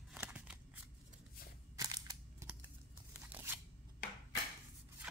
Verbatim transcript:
(no speech)